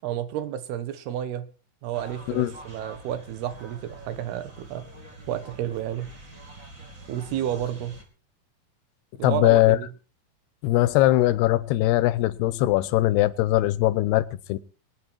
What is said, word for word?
او مطروح بس ما نزلش ميه، هو الف مم. بس ما في وقت الزحمه دي تبقى حاجه، تبقى وقت حلو يعني. وسيوه برضه، اللي هو طب الاماكن دي. مثلا جربت اللي هي رحلة الأقصر وأسوان اللي هي بتفضل أسبوع بالمركب في